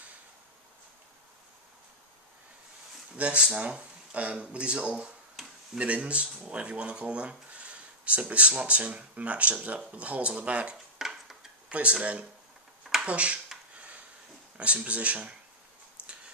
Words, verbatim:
This now, um, with these little nibbins, or whatever you want to call them, simply slots in, matched up with the holes on the back, place it in, push, and it's in position.